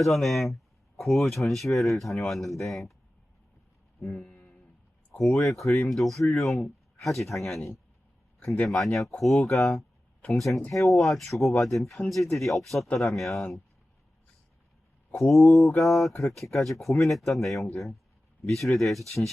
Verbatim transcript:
전에 고흐 전시회를 다녀왔는데 음, 고흐의 그림도 훌륭하지 당연히. 근데 만약 고흐가 동생 테오와 주고받은 편지들이 없었더라면 고흐가 그렇게까지 고민했던 내용들, 미술에 대해서 진심